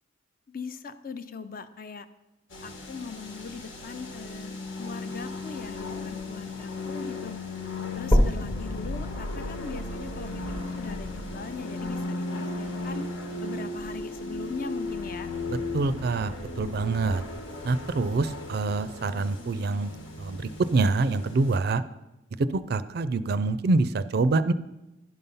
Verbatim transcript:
Bisa tuh dicoba kayak aku ngomong dulu di depan, eee, keluargaku ya, di depan keluargaku gitu. Terus berlatih dulu karena kan biasanya kalau meeting itu sudah ada jadwalnya, jadi bisa dipersiapkan beberapa hari sebelumnya mungkin ya? Betul, Kak, betul banget. Nah, terus, eee, saranku yang, eee, berikutnya, yang kedua, itu tuh Kakak juga mungkin bisa coba nih